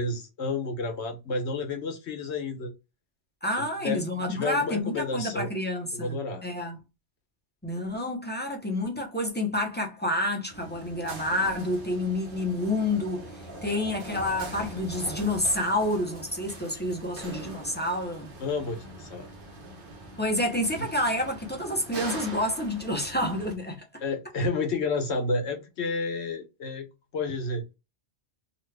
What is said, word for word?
Amo Gramado, mas não levei meus filhos ainda. Se Ah, eles vão tiver adorar, alguma tem muita coisa para recomendação, eu vou criança. adorar. É. Não, cara, tem muita coisa. Tem parque aquático agora em Gramado, tem o Mini Mundo, tem aquela parque dos dinossauros. Não sei se teus filhos gostam de dinossauro. Amo dinossauro. Pois é, tem sempre aquela época que todas as crianças gostam de dinossauro, né? É, é muito engraçado, né? É porque, é, como pode dizer?